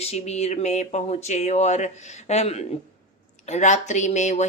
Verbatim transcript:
शिविर में पहुंचे और रात्रि में वही